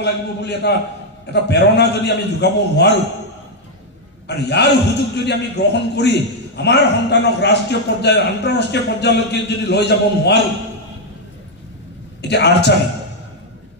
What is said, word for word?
লাগিব বুলি এটা এটা প্ৰেৰণা যদি আমি যোগাব নোৱাৰো আৰু ইয়াৰ সুযোগ যদি আমি গ্ৰহণ কৰি আমাৰ সন্তানক ৰাষ্ট্ৰীয় পৰ্যায় আন্তঃৰাষ্ট্ৰীয় পৰ্যায়লৈকে যদি লৈ যাব নোৱাৰো এটা আৰ্চাৰী